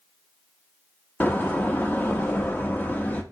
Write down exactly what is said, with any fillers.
(no speech)